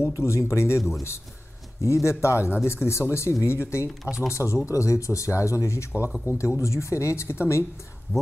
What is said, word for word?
outros empreendedores. E detalhe, na descrição desse vídeo tem as nossas outras redes sociais, onde a gente coloca conteúdos diferentes que também vão